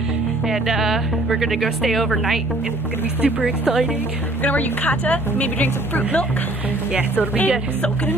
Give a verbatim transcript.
and uh, we're gonna go stay overnight. It's gonna be super exciting. We're gonna wear yukata, maybe drink some fruit milk. Yeah, so it'll be and good. So good.